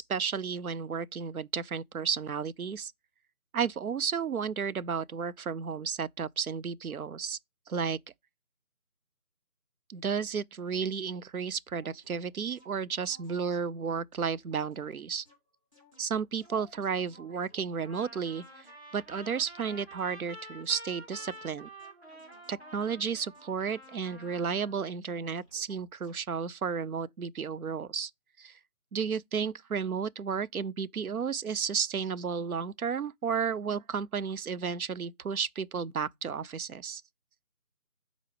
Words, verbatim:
especially when working with different personalities. I've also wondered about work from home setups in B P Os. Like, does it really increase productivity or just blur work life boundaries? Some people thrive working remotely, but others find it harder to stay disciplined. Technology support and reliable internet seem crucial for remote B P O roles. Do you think remote work in B P Os is sustainable long term, or will companies eventually push people back to offices?